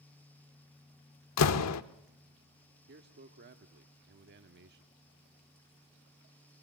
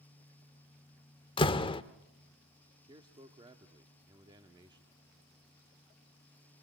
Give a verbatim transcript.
Keir spoke rapidly and with animation.